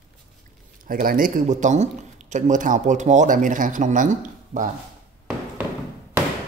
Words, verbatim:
hay cái này cứ bút tống cho mưa thảo bột mỏ đại miền hàng không nắng bà